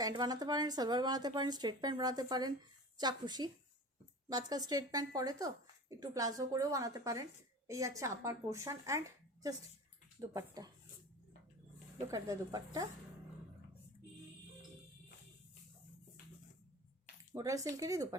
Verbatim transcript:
Pant বানাতে পারেন, সালোয়ার বানাতে পারেন, স্ট্রেট প্যান্ট বানাতে পারেন, যা খুশি। আজকাল স্ট্রেট প্যান্ট পরে তো একটু প্লাজো করেও বানাতে পারেন। এই আছে আপার portion and just dupatta. Look at the dupatta. মোটার সিল্কেরই dupatta.